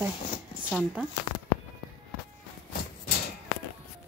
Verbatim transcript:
Santa.